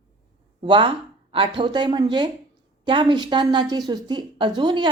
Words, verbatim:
वा आठवतंय म्हणजे त्या मिष्टान्नाची सुस्ती अजून या